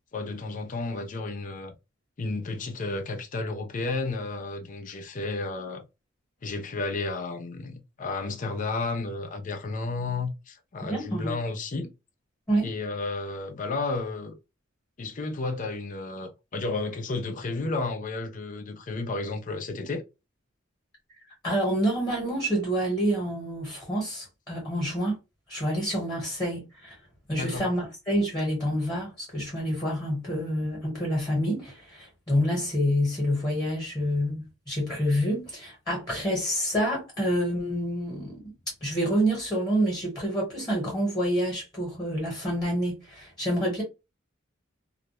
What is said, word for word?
bah, de temps en temps, on va dire une, une petite euh, capitale européenne. Euh, donc j'ai fait, euh, j'ai pu aller à, à Amsterdam, euh, à Berlin, à D'accord. Dublin aussi. Ouais. Et euh, bah là, euh, est-ce que toi, tu as une, euh, on va dire euh, quelque chose de prévu là, un voyage de, de prévu par exemple cet été? Alors, normalement, je dois aller en France euh, en juin. Je dois aller sur Marseille. Je vais faire D'accord. Marseille, je vais aller dans le Var parce que je dois aller voir un peu, euh, un peu la famille. Donc là, c'est, c'est le voyage euh, j'ai prévu. Après ça, euh, je vais revenir sur Londres, mais je prévois plus un grand voyage pour euh, la fin de l'année. J'aimerais bien